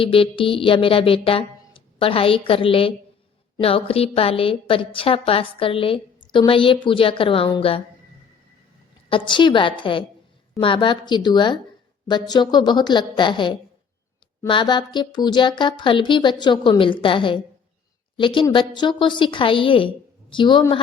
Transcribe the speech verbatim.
बेटी या मेरा बेटा पढ़ाई कर ले, नौकरी पा ले, परीक्षा पास कर ले तो मैं ये पूजा करवाऊँगा। अच्छी बात है, माँ बाप की दुआ बच्चों को बहुत लगता है। माँ बाप के पूजा का फल भी बच्चों को मिलता है। लेकिन बच्चों को सिखाइए कि वो